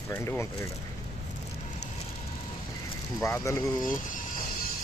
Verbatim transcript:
ఫ్రెండ్గా ఉంటుంది ఇక్కడ. బాధలు